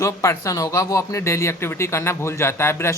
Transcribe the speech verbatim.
तो पर्सन होगा वो अपनी डेली एक्टिविटी करना भूल जाता है। ब्रश